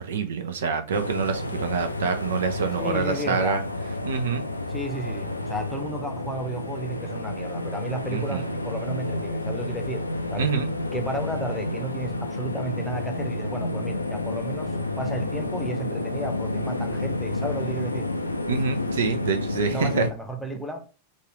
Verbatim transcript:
horrible. O sea, creo que no la supieron adaptar, no le hace honor a la sí, saga. Uh-huh. Sí, sí, sí. O sea, todo el mundo que ha jugado a videojuegos dice que son una mierda, pero a mí las películas uh-huh. por lo menos me entretienen. ¿Sabes lo que quiero decir? ¿Sabes? Uh-huh. Que para una tarde que no tienes absolutamente nada que hacer, dices, bueno, pues mira, ya por lo menos pasa el tiempo y es entretenida porque matan gente. ¿Sabes lo que quiero decir? Uh-huh. Sí, de hecho sí. No va a ser la mejor película,